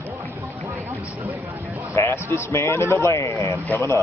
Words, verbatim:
Fastest man in the land coming up.